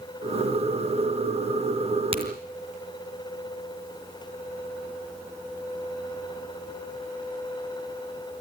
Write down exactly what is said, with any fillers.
(no speech)